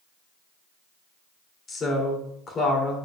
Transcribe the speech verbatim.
So, Clara